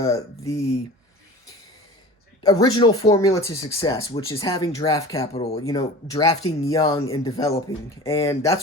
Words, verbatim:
uh, the original formula to success, which is having draft capital, you know, drafting young and developing. And that's